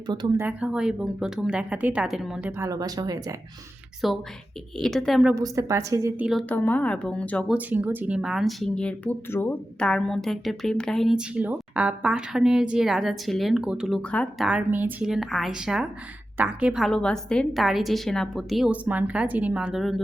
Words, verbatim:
প্রথম দেখা হয় এবং প্রথম দেখাতেই তাদের মধ্যে ভালোবাসা হয়ে যায়। সো এটাতে আমরা বুঝতে পারছি যে তিলোত্তমা এবং জগৎ সিংহ, যিনি মান সিংহের পুত্র, তার মধ্যে একটা প্রেম কাহিনী ছিল। পাঠানের যে রাজা ছিলেন কতুলু খাঁ, তার মেয়ে ছিলেন আয়েশা, তাকে ভালোবাসতেন তারই যে সেনাপতি ওসমান খাঁ, যিনি মানদণ্ড